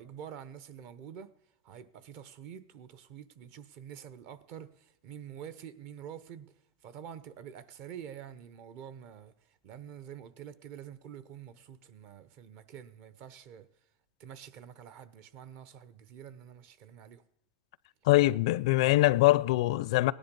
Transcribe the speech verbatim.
اجبار على الناس اللي موجوده، هيبقى في تصويت، وتصويت بنشوف في النسب الاكتر مين موافق مين رافض، فطبعا تبقى بالاكثريه يعني الموضوع، ما لان زي ما قلت لك كده لازم كله يكون مبسوط في الم... في المكان، ما ينفعش تمشي كلامك على حد، مش معنى ان انا صاحب الجزيره ان انا امشي كلامي عليهم. طيب، ب- بما انك برضو زمان